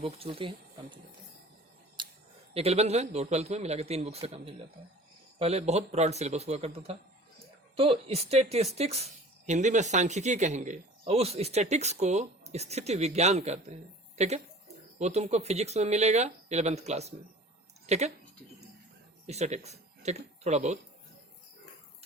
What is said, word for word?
Book चलती है, काम चल जाता है। एक इलेवेंथ में, दो ट्वेल्थ में, मिला के तीन बुक से काम चल जाता है। पहले बहुत ब्रॉड सिलेबस हुआ करता था। तो स्टैटिस्टिक्स हिंदी में सांख्यिकी कहेंगे, और उस स्टैटिक्स को स्थिति विज्ञान कहते हैं, ठीक है। वो तुमको फिजिक्स में मिलेगा इलेवेंथ क्लास में, ठीक है, स्टैटिक्स, ठीक है, थोड़ा बहुत।